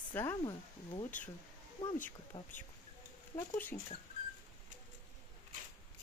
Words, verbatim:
самую лучшую мамочку и папочку. Лакушенька.